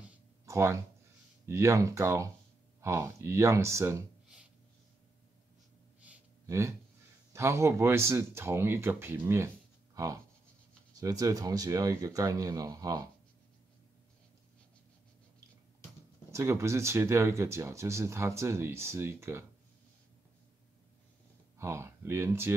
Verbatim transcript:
宽，一样高，好，一样深。诶，它会不会是同一个平面？好，所以这个同学要一个概念哦，哈。这个不是切掉一个角，就是它这里是一个，好，连接。